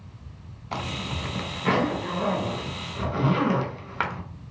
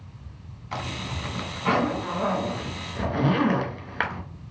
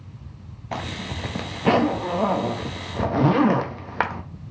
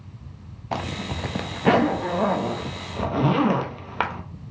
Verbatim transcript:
(no speech)